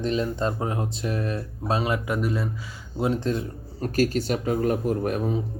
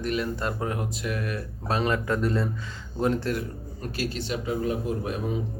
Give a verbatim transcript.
দিলেন, তারপরে হচ্ছে বাংলাটা দিলেন, গণিতের কী কী চ্যাপ্টারগুলো পড়বো এবং